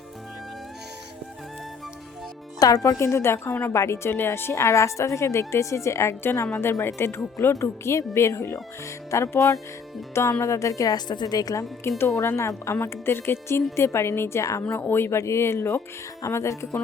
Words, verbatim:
তারপর কিন্তু দেখো আমরা বাড়ি চলে আসি, আর রাস্তা থেকে দেখতেছি যে একজন আমাদের বাড়িতে ঢুকলো, ঢুকিয়ে বের হইলো। তারপর তো আমরা তাদেরকে রাস্তাতে দেখলাম, কিন্তু ওরা না আমাদেরকে চিনতে পারেনি যে আমরা ওই বাড়ির লোক। আমাদেরকে কোনো